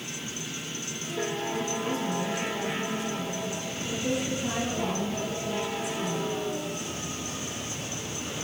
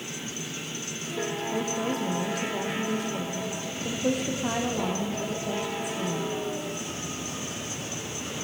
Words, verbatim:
Push the tide along.